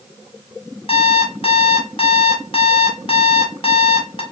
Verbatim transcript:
(no speech)